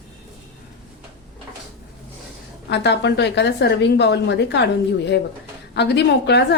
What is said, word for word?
आता आपण तो एखाद्या सर्विंग बाउल मध्ये काढून घेऊया. हे बघ अगदी मोकळा